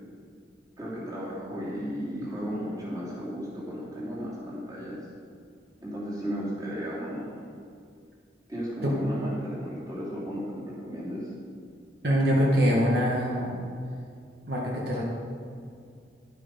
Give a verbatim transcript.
Creo que trabajo y, y juego mucho más a gusto cuando tengo más pantallas. Entonces sí me buscaría uno. ¿Tienes como alguna marca de monitores o alguno que me recomiendes? Mm, Yo creo que una marca que te